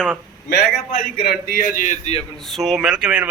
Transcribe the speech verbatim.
ਮੈਂ ਕਿਹਾ ਭਾਜੀ ਗਾਰੰਟੀ ਆ ਜੇਰ ਦੀ ਆਪਣੀ ਸੌ ਮਿਲਕ ਵੇਨ